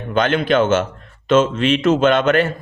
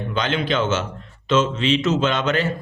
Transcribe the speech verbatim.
volume क्या होगा, तो वी टू बराबर है